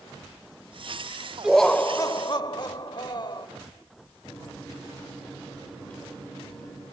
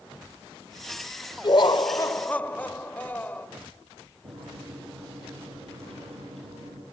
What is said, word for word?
(no speech)